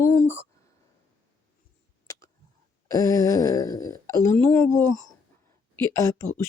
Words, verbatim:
Lenovo і Apple.